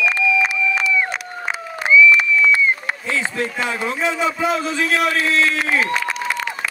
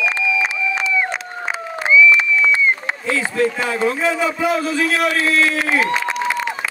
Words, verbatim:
Che spettacolo, un grande applauso signori!